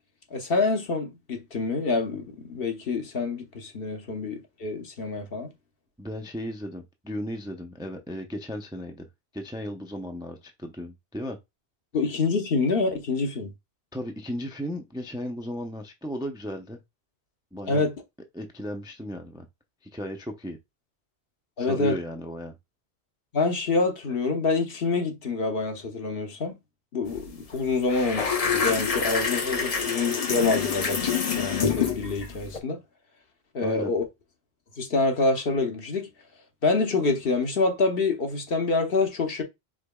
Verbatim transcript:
E, sen en son gittin mi? Yani belki sen gitmişsindir en son bir e, sinemaya falan. Ben şeyi izledim. Dune'u izledim. Evet, e, geçen seneydi. Geçen yıl bu zamanlar çıktı Dune, değil mi? Bu ikinci film değil mi? İkinci film. Tabii ikinci film geçen yıl bu zamanlar çıktı. O da güzeldi. Bayağı Evet, e- etkilenmiştim yani ben. Hikaye çok iyi. evet, Sarıyor evet. yani bayağı. Ben şeyi hatırlıyorum. Ben ilk filme gittim galiba yanlış hatırlamıyorsam. Bu, bu çok uzun zaman olmuştu. Yani çok aramızda çok uzun bir süre vardı galiba. Yani birle hikayesinde. Ee, Aynen. o ofisten arkadaşlarla gitmiştik. Ben de çok etkilenmiştim. Hatta bir ofisten bir arkadaş çok şey